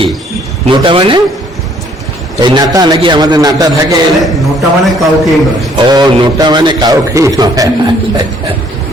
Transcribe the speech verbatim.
নোটা মানে এই নাটা নাকি আমাদের নাটা থাকে? নোটা মানে কাউকেই নয়। ও নোটা মানে কাউকেই নয়।